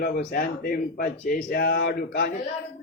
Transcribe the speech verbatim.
శాంతింపచేశాడు. కానీ